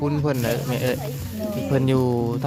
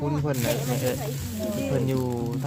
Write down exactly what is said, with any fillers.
คุณเพิ่นเลยแม่เอ้ยเพิ่นอยู่